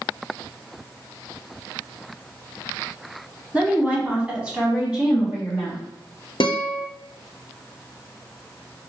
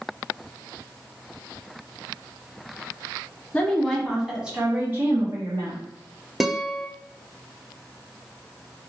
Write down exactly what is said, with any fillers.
Let me wipe off that strawberry jam over your mouth.